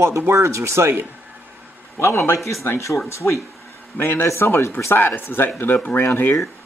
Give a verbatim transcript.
what the words are saying. Well, I'm going to make this thing short and sweet. Man, there's somebody's bursitis is acting up around here.